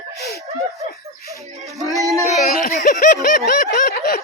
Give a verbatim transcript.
Ay, na.